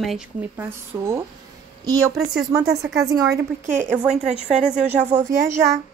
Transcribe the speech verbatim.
o médico me passou. E eu preciso manter essa casa em ordem porque eu vou entrar de férias e eu já vou viajar.